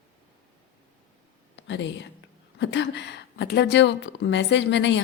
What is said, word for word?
अरे यार, मतलब मतलब जो मैसेज मैंने